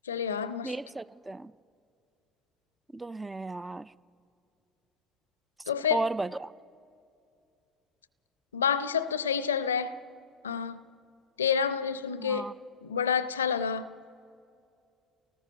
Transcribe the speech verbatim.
चल यार मस्त। देख सकते हैं। तो है यार। तो फिर और बता। बाकी सब तो सही चल रहा है। हाँ, तेरा मुझे सुन के हाँ। बड़ा अच्छा लगा।